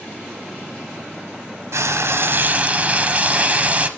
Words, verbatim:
(no speech)